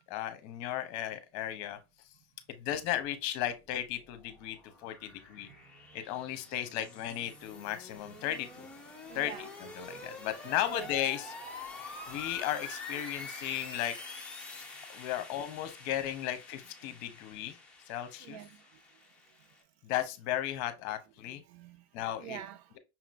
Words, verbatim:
uh, in your a- area, it does not reach like thirty-two degree to forty degree. It only stays like twenty to maximum thirty-two, thirty, Yeah. something like that. But nowadays, we are experiencing like we are almost getting like fifty degree Celsius. Yeah. That's very hot actually. Now, it, Yeah.